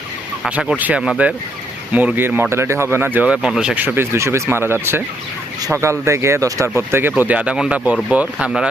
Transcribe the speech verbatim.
আশা করছি আপনাদের মুরগির মর্টালিটি হবে না। যেভাবে পনেরোশো একশো পিস দুশো পিস মারা যাচ্ছে, সকাল থেকে দশটার পর থেকে প্রতি আধা ঘন্টা পর পর আপনারা